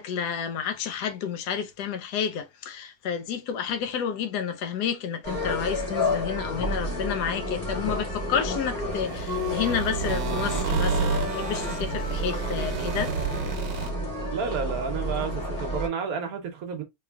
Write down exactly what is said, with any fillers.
لا معكش حد ومش عارف تعمل حاجه، فدي بتبقى حاجه حلوه جدا. انا فاهماك انك انت لو عايز تنزل هنا او هنا ربنا معاك، انت ما بتفكرش انك هنا مثلا في مصر مثلا، ما تحبش تسافر في حته كده؟ لا لا لا انا ما عاوز اسافر. طب انا عاوز انا حاطط خطط